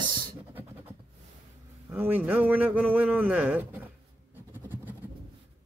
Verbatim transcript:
Well, we know we're not going to win on that.